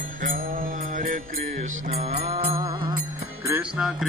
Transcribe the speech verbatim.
Hare Krishna, Krishna Krishna.